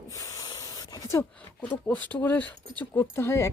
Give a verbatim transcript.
দেখেছো কত কষ্ট করে সব কিছু করতে হয়।